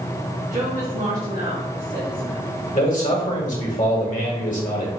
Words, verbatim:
Job is marked now, said Ismail. No sufferings befall the man who is not in